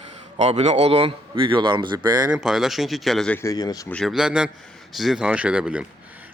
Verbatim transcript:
Abunə olun, videolarımızı bəyənin, paylaşın ki, gələcəkdə yeni çıxmış evlərlə sizi tanış edə bilim.